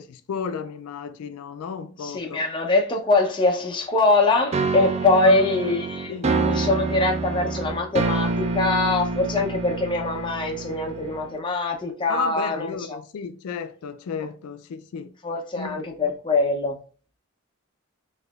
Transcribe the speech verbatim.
qualsiasi scuola, mi immagino, no? Un po' Sì, mi hanno detto qualsiasi scuola e poi mi sono diretta verso la matematica, forse anche perché mia mamma è insegnante di Ah, beh, matematica, non allora so, sì, certo, certo, sì, sì. forse Va anche bene. per quello.